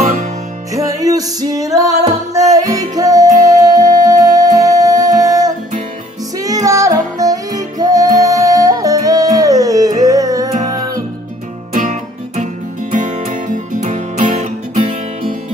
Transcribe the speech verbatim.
Can you see that I'm naked? See that I'm naked?